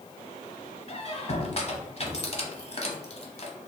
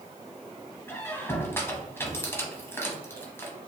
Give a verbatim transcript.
(no speech)